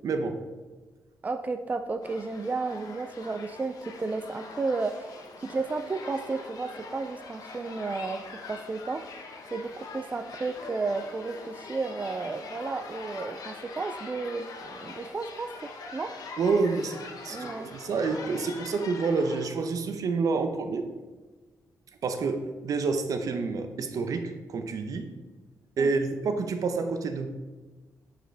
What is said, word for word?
Mais bon. Ok, top, ok, j'aime bien, j'aime bien ce genre de film qui te laisse un peu, euh, qui te laisse un peu penser, tu vois, c'est pas juste un film euh, qui passe le temps, c'est beaucoup plus un truc euh, pour réfléchir, euh, voilà, aux conséquences de, de quoi, je pense, que- non? Ouais, ouais, ouais, c'est c'est tout à Ouais. fait ça. Et c'est pour ça que voilà, j'ai choisi ce film-là en premier. Parce que déjà, c'est un film historique, comme tu dis, et je veux pas que tu passes à côté de.